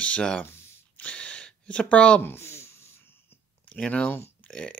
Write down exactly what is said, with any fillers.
Uh, it's a problem, you know.